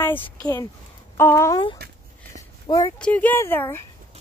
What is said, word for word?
guys can all work together.